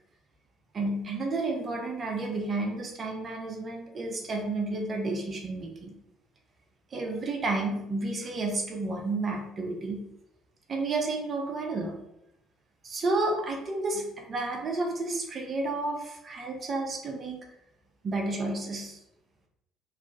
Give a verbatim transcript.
And another important idea behind this time management is definitely the decision making. Every time we say yes to one activity and we are saying no to another. So I think this awareness of this trade off helps us to make better choices.